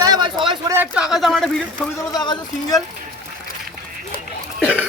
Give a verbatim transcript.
ভাই সবাই সরে একটু আকাশ আমার একটা ভিডিও ছবি তোলো তো আকাশ সিঙ্গেল